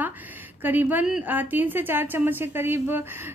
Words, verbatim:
करीबन तीन से चार चम्मच के करीब